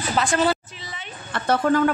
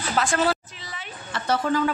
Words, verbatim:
বাসের মতন চিল্লাই, আর তখন আমরা